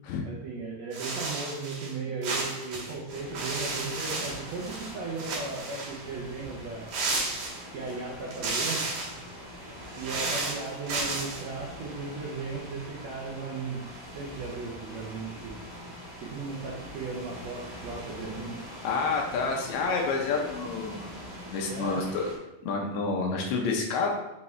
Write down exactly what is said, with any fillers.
Assim, é, é bem famoso nesse meio aí de conceito de quanto que saiu esses desenhos da, que a I A está fazendo, e é baseado nos traços dos desenhos desse cara lá em que todo mundo está criando uma foto lá, por exemplo. Ah, tá, assim, ah, é baseado no, nesse, no, no, no, no estilo desse cara?